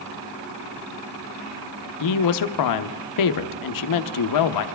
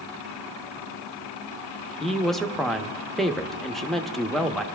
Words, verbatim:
He was her prime favourite, and she meant to do well by him.